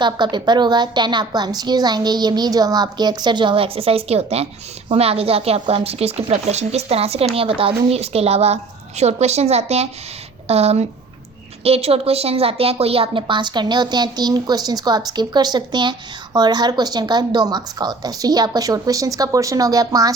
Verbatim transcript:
तो आपका पेपर होगा। टेन आपको एमसीक्यूज़ आएंगे, ये भी जो है आपके अक्सर जो है वो एक्सरसाइज के होते हैं, वो मैं आगे जाके आपको एमसीक्यूज़ की प्रिपरेशन किस तरह से करनी है बता दूँगी। उसके अलावा शॉर्ट क्वेश्चन आते हैं, एट शॉर्ट क्वेश्चन आते हैं, कोई आपने पाँच करने होते हैं, तीन क्वेश्चंस को आप स्किप कर सकते हैं और हर क्वेश्चन का दो मार्क्स का होता है। सो ये आपका शॉर्ट क्वेश्चंस का पोर्शन हो गया। पाँच